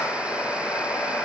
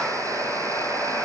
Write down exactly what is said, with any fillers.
(no speech)